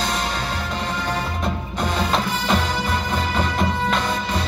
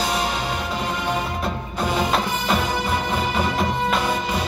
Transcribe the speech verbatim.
(no speech)